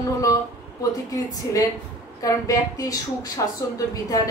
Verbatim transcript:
হলো পথিকৃৎ ছিলেন, কারণ ব্যক্তি সুখ স্বাচ্ছন্দ্য বিধানে